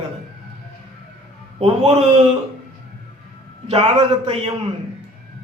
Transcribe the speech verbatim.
ஒவ்வொரு ஜாதகத்தையும்